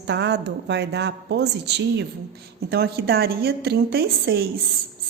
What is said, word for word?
resultado vai dar positivo, então aqui daria trinta e seis,